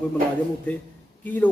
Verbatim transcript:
ਕੋਈ ਮੁਲਾਜ਼ਮ ਉੱਥੇ ਕੀ